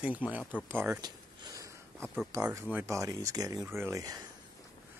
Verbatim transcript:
think my upper part, upper part of my body is getting really